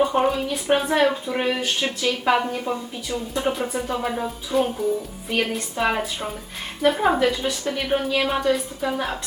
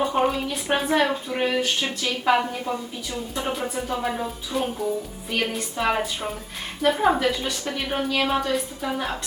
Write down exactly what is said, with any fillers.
alkoholu i nie sprawdzają, który szybciej padnie po wypiciu wysokoprocentowego trunku w jednej z toalet szkolnych. Naprawdę, czegoś takiego nie ma, to jest totalny absurd.